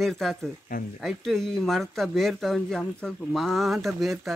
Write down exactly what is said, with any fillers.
ಬೇರ್ತಾತು ಐಟು ಈ ಮರತ ಬೇರ್ತಾ ಒಂಜಿ ಹಂಸ ಮಾತ ಬೇರ್ತಾ